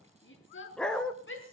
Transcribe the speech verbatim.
(no speech)